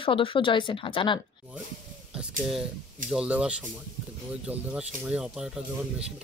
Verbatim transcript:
সদস্য জয় সিনহা জানান, আজকে জল দেওয়ার সময় কিন্তু ওই জল দেওয়ার সময় অপারেটর যখন মেশিন